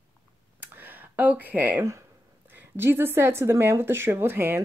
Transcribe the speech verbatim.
Okay. Jesus said to the man with the shriveled hand,